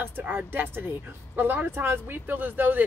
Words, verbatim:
us to our destiny. A lot of times we feel as though that